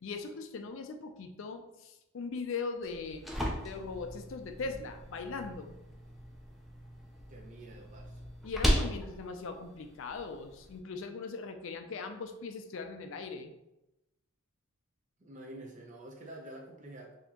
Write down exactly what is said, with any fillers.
Y eso que usted no vio hace poquito un video de, de robots estos de Tesla bailando. Qué miedo, vas. Y eran movimientos demasiado complicados. Incluso algunos requerían que ambos pies estuvieran en el aire. Imagínese, no, es que la, ya la complejidad